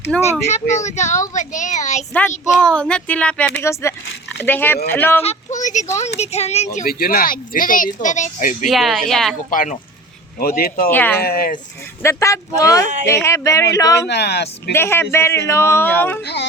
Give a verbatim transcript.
No. The tapo's over there. I see that pole, not tilapia, because the, they have yeah. long... The tapo is going to turn into oh, video frog. Na. Dito, dito. Ay, video. Yeah, yeah. Ko paano. Oh, dito, yeah. Yes. The tadpole, they have very long, they have very long